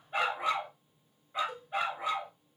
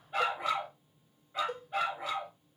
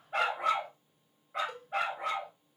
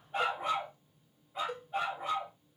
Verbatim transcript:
(no speech)